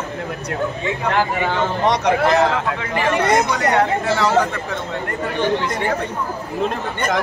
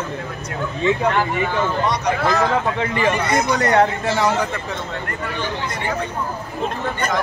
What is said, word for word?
बच्चे को ये क्या पकड़ लिया बोले यार, इतना आऊंगा तब करूंगा, नहीं तो